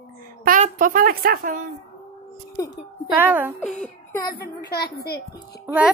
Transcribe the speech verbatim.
Fala, pode falar que você tá falando. Fala. Vai.